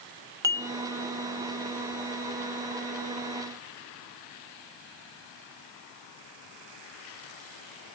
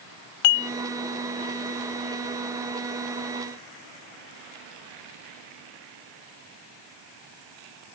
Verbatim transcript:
(no speech)